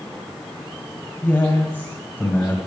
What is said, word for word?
Yes, benar.